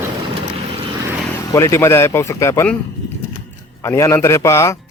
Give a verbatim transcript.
क्वालिटीमध्ये आहे, पाहू शकता आपण. आणि यानंतर हे पहा